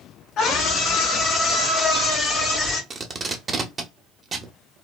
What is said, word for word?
(no speech)